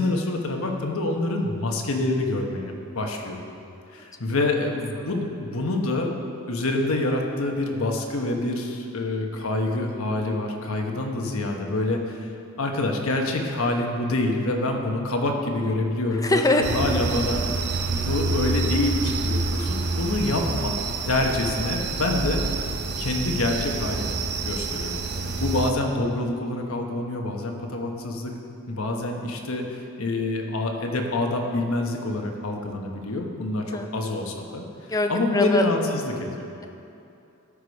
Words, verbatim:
suratına baktığımda onların maskelerini görmeye başlıyorum. Ve bu bunu da üzerimde yarattığı bir baskı ve bir, eee, kaygı hâli var. Kaygıdan da ziyade böyle, "Arkadaş gerçek hâlin bu değil ve ben bunu kabak gibi görebiliyorum ve hâlâ bana bu öyle değilmiş gibi yapıyorsun. Bunu yapma." dercesine ben de kendi gerçek hâlimi gösteriyorum. Bu bazen dobralık olarak algılanıyor, bazen patavatsızlık, bazen, işte, eee, a edep, adap bilmezlik olarak algılanabiliyor. Bunlar çok Hı az hı. olsa da ama bu beni Görgü kuralı rahatsızlık ediyor.